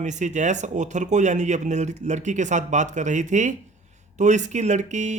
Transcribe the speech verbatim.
Mrs S other को यानी कि अपने लड़की के साथ बात कर रही थी। तो इसकी लड़की